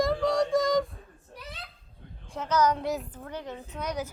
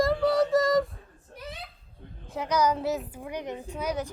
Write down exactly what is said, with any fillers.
Buldum. Şaka lan biz buraya geldik. Tuna'ya da